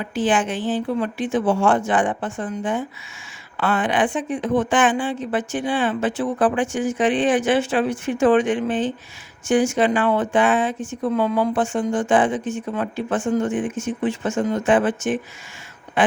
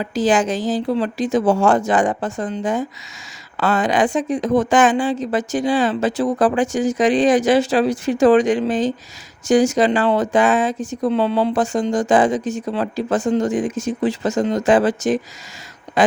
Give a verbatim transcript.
मट्टी आ गई है, इनको मट्टी तो बहुत ज़्यादा पसंद है। और ऐसा कि होता है ना कि बच्चे ना बच्चों को कपड़ा चेंज करिए जस्ट अभी फिर थोड़ी देर में ही चेंज करना होता है। किसी को मम्मम पसंद होता है तो किसी को मट्टी पसंद होती है तो किसी को कुछ पसंद होता है। बच्चे